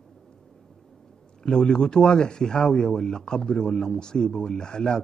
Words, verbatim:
لو لقيتوه واقع في هاوية ولا قبر ولا مصيبة ولا هلاك